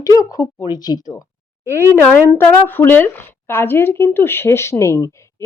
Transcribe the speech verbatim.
নামটিও খুব পরিচিত। এই নয়নতারা ফুলের কাজের কিন্তু শেষ নেই।